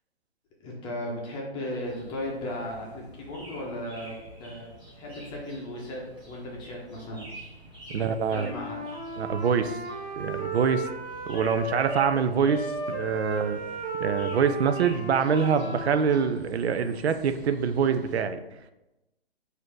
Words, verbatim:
انت بتحب طيب بالكيبورد ولا آه، بتحب تسجل الفويسات وانت بتشات مثلا لا لا تتكلم مع حد؟ لا فويس فويس. ولو مش عارف اعمل فويس فويس مسج بعملها، بخلي ال- ال- الشات يكتب بالفويس بتاعي.